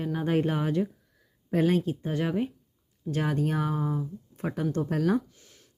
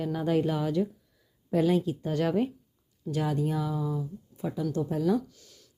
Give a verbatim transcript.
ਇਹਨਾਂ ਦਾ ਇਲਾਜ ਪਹਿਲਾਂ ਹੀ ਕੀਤਾ ਜਾਵੇ, ਜ਼ਿਆਦੀਆਂ ਫਟਣ ਤੋਂ ਪਹਿਲਾਂ।